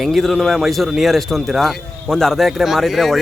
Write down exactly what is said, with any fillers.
ಹೆಂಗಿದ್ರು ಮೈಸೂರು ನಿಯರ್ ಎಷ್ಟು ಅಂತೀರಾ? ಒಂದು ಅರ್ಧ ಎಕರೆ ಮಾರಿದ್ರೆ